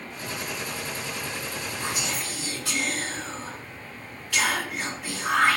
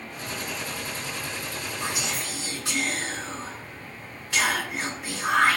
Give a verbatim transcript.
Whatever you do, don't look behind.